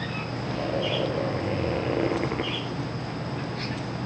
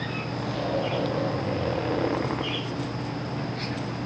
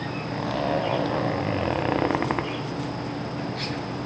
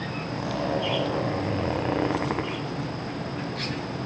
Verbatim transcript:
(no speech)